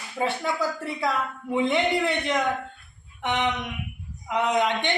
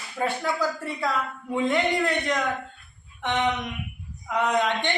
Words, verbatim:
प्रश्नपत्रिका, मूल्यनियोजन, अध्ययन